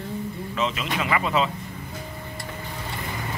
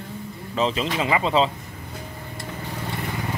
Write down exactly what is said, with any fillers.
Đồ chuẩn chỉ cần lắp vào thôi.